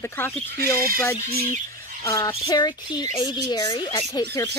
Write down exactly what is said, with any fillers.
the cockatiel, budgie, uh, parakeet aviary at Cape Fear